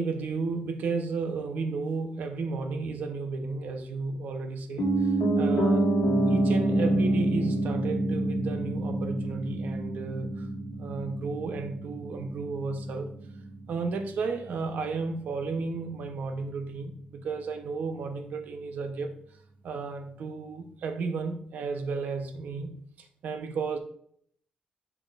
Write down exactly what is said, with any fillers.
with you because uh, we know every morning is a new beginning, as you already say. Uh, each and every day is started with a new opportunity and uh, uh, grow and to improve ourselves. Uh, that's why uh, I am following my morning routine because I know morning routine is a gift uh, to everyone as well as me, and because